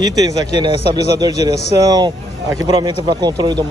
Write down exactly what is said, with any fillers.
Itens aqui, né? Estabilizador de direção, aqui provavelmente para controle do